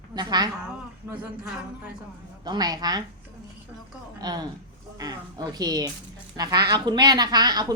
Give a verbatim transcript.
นะคะโนส้นเท้าใต้ส้นเท้าตรงไหนคะแล้วก็เอออ่ะโอเคนะคะเอาคุณแม่นะคะเอาคุณ